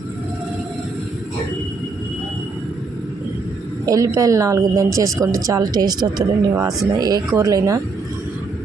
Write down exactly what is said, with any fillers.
ఎల్లిపాయలు నాలుగు దంచేసుకుంటే చాలా టేస్ట్ వస్తుందండి వాసన. ఏ కూరలైనా